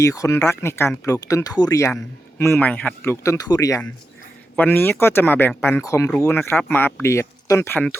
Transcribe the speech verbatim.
มีคนรักในการปลูกต้นทุเรียนมือใหม่หัดปลูกต้นทุเรียนวันนี้ก็จะมาแบ่งปันความรู้นะครับมาอัปเดตต้นพันธุ์ทุ